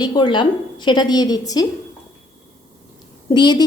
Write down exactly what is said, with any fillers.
এই করলাম সেটা দিয়ে দিচ্ছি দিয়ে